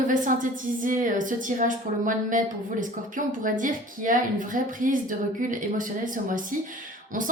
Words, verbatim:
Je vais synthétiser ce tirage pour le mois de mai pour vous les scorpions. On pourrait dire qu'il y a une vraie prise de recul émotionnel ce mois-ci. On sent